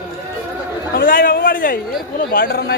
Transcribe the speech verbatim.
আমরা যাই বাবা বাড়ি যাই, এর কোনো বার্ডার নাই।